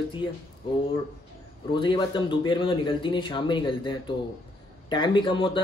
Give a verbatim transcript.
निकलती है और रोज़े के बाद हम दोपहर में तो निकलती नहीं, शाम में निकलते हैं तो टाइम भी कम होता है।